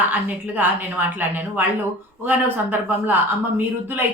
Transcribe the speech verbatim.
అన్నట్లుగా నేను మాట్లాడినాను. వాళ్ళు ఒకనొక సందర్భంలో అమ్మ మీ వృద్ధులై